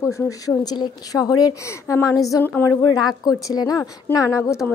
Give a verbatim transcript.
প্রশংসা শুনছিলে, শহরের মানুষজন আমার উপর রাগ করছিলে না? না না গো, তোমার